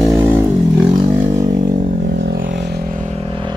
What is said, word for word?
(no speech)